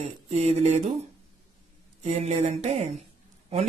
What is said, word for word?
ఏది లేదు, ఏం లేదంటే ఓన్లీ